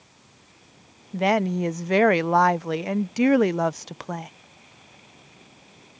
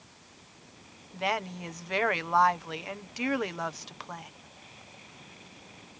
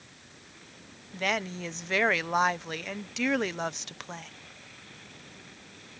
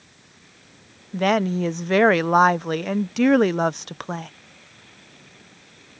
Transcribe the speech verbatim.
Then he is very lively and dearly loves to play.